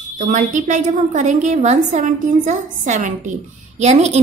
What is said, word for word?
तो मल्टीप्लाई जब हम करेंगे वन सेवनटीन सा सेवनटीन, यानी